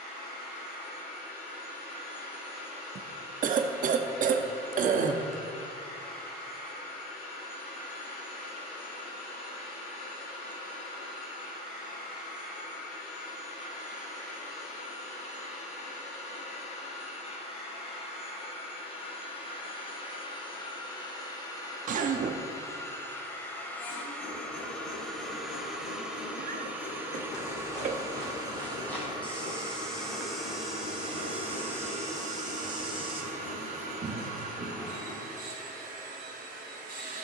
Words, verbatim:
(no speech)